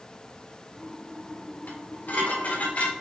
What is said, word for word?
(no speech)